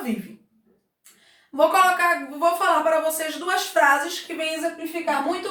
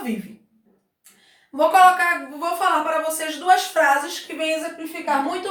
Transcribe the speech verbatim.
vive. Vou colocar, vou falar para vocês duas frases que vêm exemplificar muito